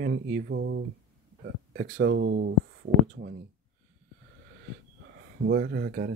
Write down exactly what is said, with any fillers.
Evo X O four twenty. What I gotta